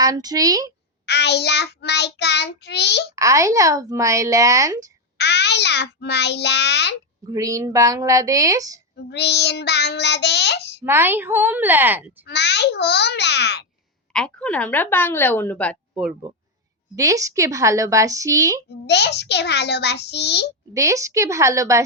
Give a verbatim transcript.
country. I love my country. I love my land. I love my land. Green Bangladesh. Green Bangladesh. My homeland. My homeland. এখন আমরা বাংলা অনুবাদ পড়ব। দেশকে ভালোবাসি। দেশকে ভালোবাসি। দেশকে ভালোবাসি।